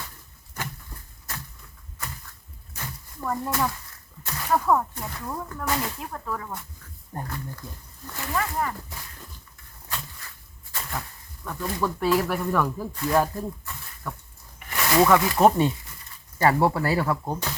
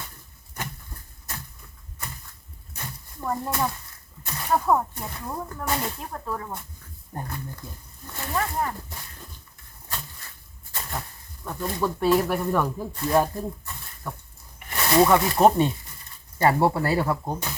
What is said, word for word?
ม้วนเลยเนาะถ้าพอเขียดรู้มันมันเด็กที่ประตูหรือเปล่าไหนมันเขียดมันเป็นงานงานครับมาลงบนเปกันไปครับพี่น้องเพิ่งเขียดเพิ่งกับปูครับพี่กบนี่จานโบปไหนเดี๋ยวครับกบ